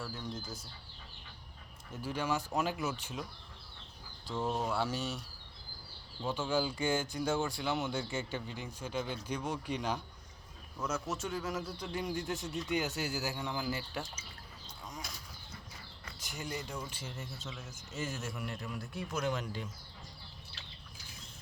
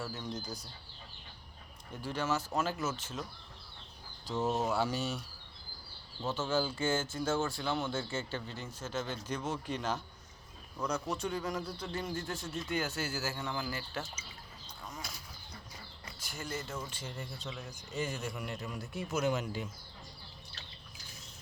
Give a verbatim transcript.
ডিম দিতেছে। এই দুইটা মাছ অনেক লোড ছিল, তো আমি গতকালকে চিন্তা করছিলাম ওদেরকে একটা ব্রিডিং সেট আপে দেবো কি না। ওরা কচুরি বানাতে তো ডিম দিতেছে, দিতেই আছে। এই যে দেখেন আমার নেটটা, আমার ছেলে এটা উঠিয়ে রেখে চলে গেছে। এই যে দেখুন নেটের মধ্যে কী পরিমাণ ডিম।